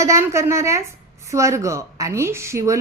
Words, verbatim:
दान करणाऱ्यास स्वर्ग आणि शिव